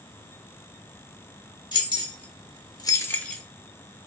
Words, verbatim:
(no speech)